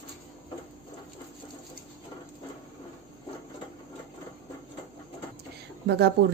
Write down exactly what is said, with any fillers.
बघा पूर्ण